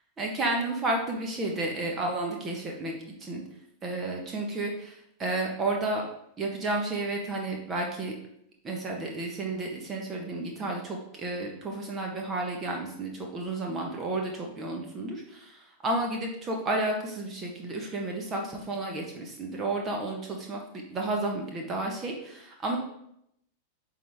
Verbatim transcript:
Eee, kendimi farklı bir şeyde, eee, alanda keşfetmek için. Eee, çünkü, eee, orada yapacağım şey evet, hani, belki mesela de, eee, senin de senin söylediğin gitarda çok, eee, profesyonel bir hâle gelmesinde çok uzun zamandır orada çok yoğunsundur. Ama gidip çok alakasız bir şekilde üflemeli saksafona geçmişsindir. Orada onu çalışmak bir daha zahmetli, daha şey ama